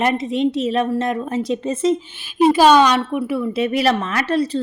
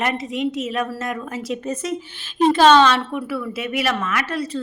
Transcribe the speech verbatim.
అలాంటిది ఏంటి ఇలా ఉన్నారు అని చెప్పేసి ఇంకా అనుకుంటూ ఉంటే వీళ్ళ మాటలు చూ